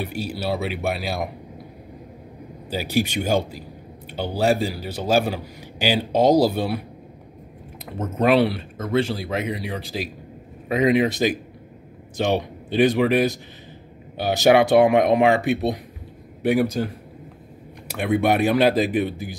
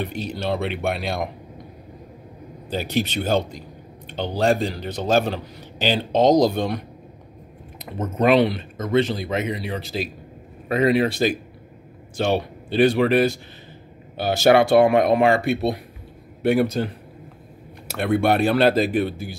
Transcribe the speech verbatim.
have eaten already by now that keeps you healthy. eleven, there's eleven of them. And all of them were grown originally right here in New York State. Right here in New York State. So it is what it is. Uh, shout out to all my Elmira people, Binghamton, everybody. I'm not that good with these